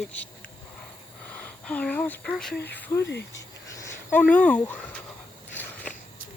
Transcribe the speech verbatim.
Oh, that was perfect footage. Oh no.